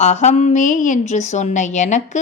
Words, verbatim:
அகம்மே என்று சொன்ன எனக்கு